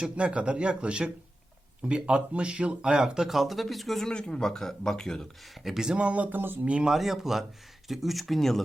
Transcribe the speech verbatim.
ne kadar? Yaklaşık bir altmış yıl ayakta kaldı ve biz gözümüz gibi bak bakıyorduk. E bizim anlattığımız mimari yapılar işte üç bin yıllık